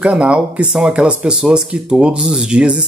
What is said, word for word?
canal, que são aquelas pessoas que todos os dias